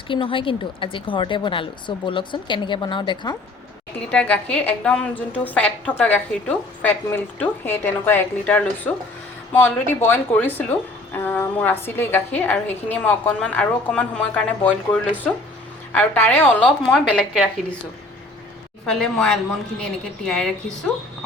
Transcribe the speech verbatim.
cream নহয় কিন্তু আজি ঘৰতে বনালোঁ চ' ব'লকচোন কেনেকৈ বনাওঁ দেখাওঁ এক লিটাৰ গাখীৰ একদম যোনটো ফেট থকা গাখীৰটো ফেট মিল্কটো সেই তেনেকুৱা এক লিটাৰ লৈছোঁ মই অলৰেডি বইল কৰিছিলোঁ মোৰ আছিলেই গাখীৰ আৰু সেইখিনি মই অকণমান আৰু অকণমান সময়ৰ কাৰণে বইল কৰি লৈছোঁ আৰু তাৰে অলপ মই বেলেগকৈ ৰাখি দিছোঁ ইফালে মই আলমণ্ডখিনি এনেকৈ তিয়াই ৰাখিছোঁ